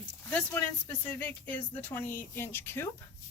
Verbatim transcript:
This one in specific is the twenty inch coupe.